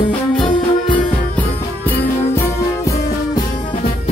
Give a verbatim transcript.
(no speech)